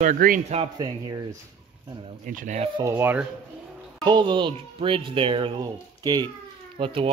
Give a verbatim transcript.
So our green top thing here is, I don't know, inch and a half full of water. Pull the little bridge there, the little gate, let the water